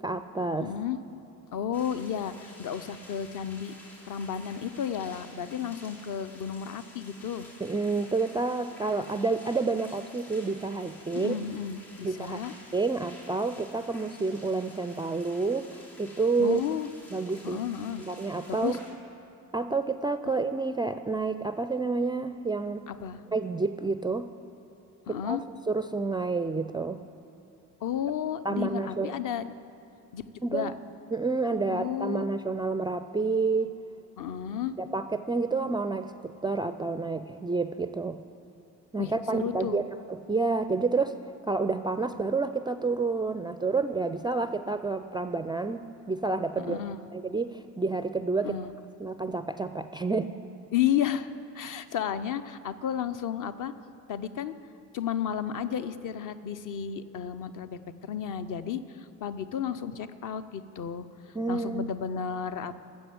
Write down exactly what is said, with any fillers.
ke atas. Hmm. Oh iya, nggak usah ke Candi Prambanan itu ya, berarti langsung ke Gunung Merapi gitu. Hmm, kita kalau ada ada banyak opsi sih, bisa hiking, hmm, bisa. bisa hiking atau kita ke Museum Ulen Sentalu itu oh. bagus sih, tempatnya. Oh, atau bagus. Atau kita ke ini kayak naik apa sih namanya yang apa? Naik jeep gitu, kita oh. susur sungai gitu. Oh, Taman di Merapi ada jeep juga. Mm-mm, ada oh. Taman Nasional Merapi, uh. ada paketnya gitu, mau naik skuter atau naik jeep gitu. Nah kan pagi-pagi enak tuh. Ya, jadi terus kalau udah panas barulah kita turun. Nah turun ya bisa lah kita ke Prambanan, bisa lah dapat jeep. Uh. Nah, jadi di hari kedua kita uh. makan capek-capek. Iya, soalnya aku langsung apa? Tadi kan cuman malam aja istirahat di si uh, motor backpackernya, jadi pagi itu langsung check out gitu, hmm. langsung bener-bener